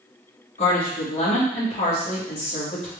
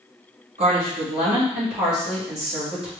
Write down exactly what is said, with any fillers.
Garnish with lemon and parsley and serve with toast.